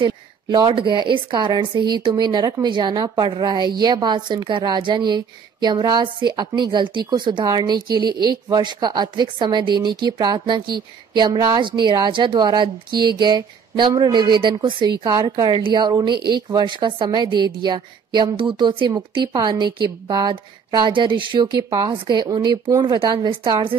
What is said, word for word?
लौट गया, इस कारण से ही तुम्हें नरक में जाना पड़ रहा है। यह बात सुनकर राजा ने यमराज से अपनी गलती को सुधारने के लिए एक वर्ष का अतिरिक्त समय देने की प्रार्थना की। यमराज ने राजा द्वारा किए गए नम्र निवेदन को स्वीकार कर लिया और उन्हें एक वर्ष का समय दे दिया। यमदूतों से मुक्ति पाने के बाद राजा ऋषियों के पास गए, उन्हें पूर्ण वृतांत विस्तार से